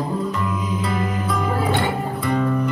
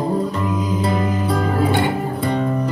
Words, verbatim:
(no speech)